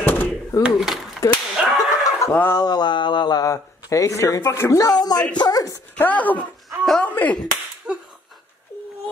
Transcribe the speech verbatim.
Ooh, good. La la la la la. Hey, sir. No, my purse! Help! Help me!